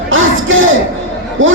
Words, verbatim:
আজকে